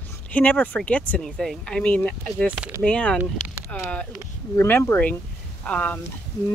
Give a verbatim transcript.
he never forgets anything. I mean, this man, uh, remembering um,